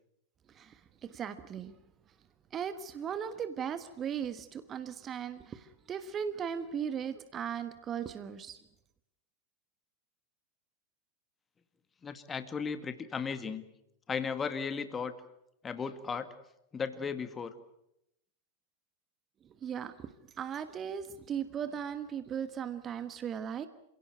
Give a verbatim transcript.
Exactly. It's one of the best ways to understand different time periods and cultures. That's actually pretty amazing. I never really thought about art that way before. Yeah, art is deeper than people sometimes realize.